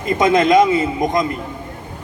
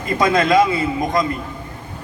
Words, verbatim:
Ipanalangin mo kami.